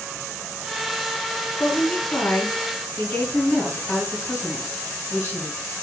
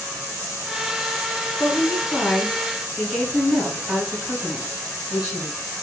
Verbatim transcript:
But when he cried, they gave him milk out of the coconut, which he would